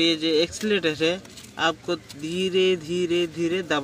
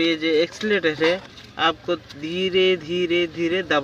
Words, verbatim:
ये जो एक्सीलरेटर है आपको धीरे धीरे धीरे दबा